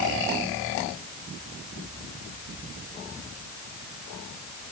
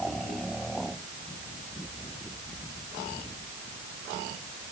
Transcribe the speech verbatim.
(no speech)